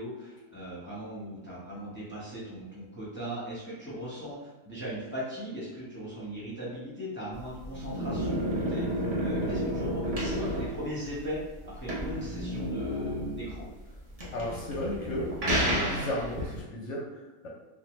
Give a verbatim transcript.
heu, vraiment où tu as vraiment dépassé ton ton quota, est-ce que tu ressens déjà une fatigue? Est-ce que tu ressens une irritabilité? Tu as moins de concentration? Tu es qu'est-ce que tu re c'est quoi les premiers effets après une longue session de d'écran? Alors c'est vrai que bizarrement, si je puis dire, heu